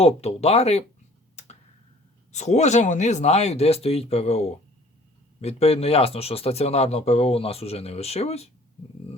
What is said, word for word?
Тобто удари, схоже, вони знають, де стоїть ПВО. Відповідно, ясно, що стаціонарного ПВО у нас вже не лишилось.